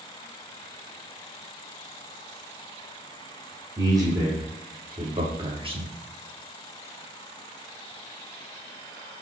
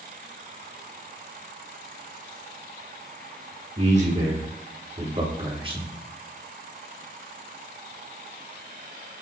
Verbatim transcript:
Easy there, said Buck Patterson.